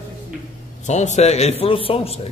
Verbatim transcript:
Só um cego. Ele falou só um cego.